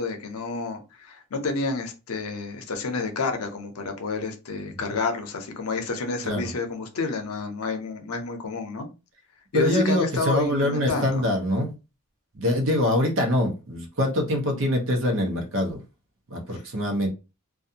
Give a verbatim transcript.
de que no, no tenían este, estaciones de carga como para poder este, cargarlos, así como hay estaciones de Claro. servicio de combustible, no, no hay, mu- no es muy común, ¿no? Y Pero eso yo sí que han digo que se va a estado volver un implementando. estándar, ¿no? De- digo, ahorita no. Pues, ¿cuánto tiempo tiene Tesla en el mercado? Aproximadamente.